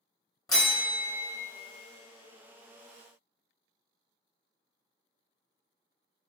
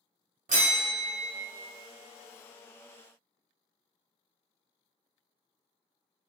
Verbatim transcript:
(no speech)